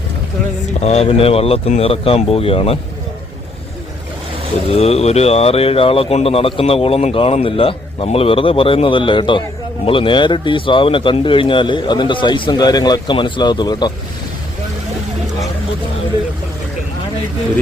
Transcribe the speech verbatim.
സ്രാവിനെ വള്ളത്തിൽ നിന്ന് ഇറക്കാൻ പോവുകയാണ്. ഇത് ഒരു ആറേഴ് ആളെ കൊണ്ട് നടക്കുന്ന കോളൊന്നും കാണുന്നില്ല. നമ്മൾ വെറുതെ പറയുന്നതല്ല കേട്ടോ. നമ്മൾ നേരിട്ട് ഈ സ്രാവിനെ കണ്ടു കഴിഞ്ഞാൽ അതിന്റെ സൈസും കാര്യങ്ങളൊക്കെ മനസ്സിലാകത്തുള്ളൂ കേട്ടോ.